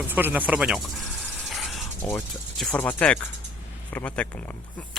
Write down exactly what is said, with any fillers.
Схоже на форманьок. От. Чи форматек. Форматек, по-моєму.